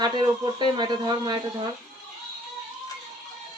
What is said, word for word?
হাটের উপরটাই মাটা ধর মাটা ধর